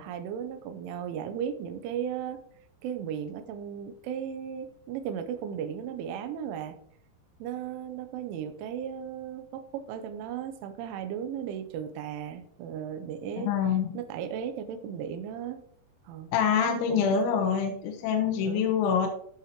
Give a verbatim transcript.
hai đứa nó cùng nhau giải quyết những cái cái nguyện ở trong cái, nói chung là cái cung điện nó bị ám đó bà, nó nó có nhiều cái góc khuất ở trong đó, xong cái hai đứa nó đi trừ tà để à. nó tẩy uế cho cái cung điện đó. ờ. À tôi nhớ rồi, tôi xem review rồi.